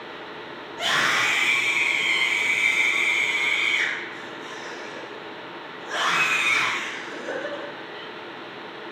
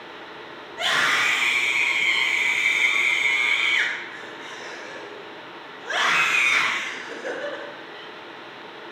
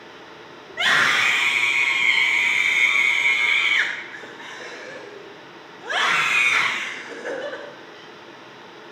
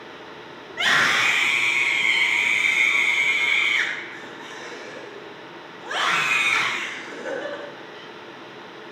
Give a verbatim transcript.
(no speech)